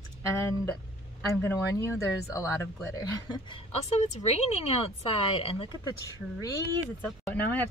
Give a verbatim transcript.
And I'm gonna warn you, there's a lot of glitter. Also, it's raining outside, and look at the trees. It's up. Now I have